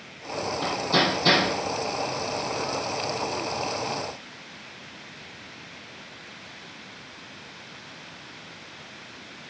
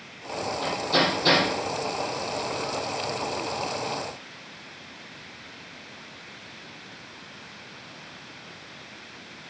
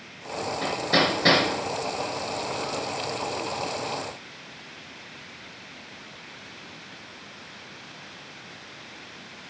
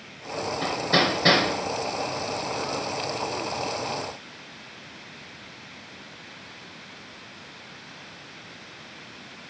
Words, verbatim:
(no speech)